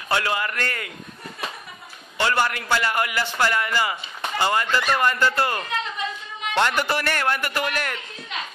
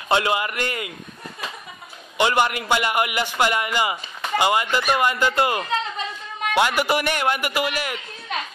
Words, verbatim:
All warning! All warning pala, all last pala na. one to two, one to two. one to two ne, one to two ulit.